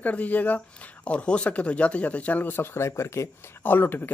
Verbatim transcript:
कर दीजिएगा और हो सके तो जाते जाते चैनल को सब्सक्राइब करके ऑल नोटिफिकेशन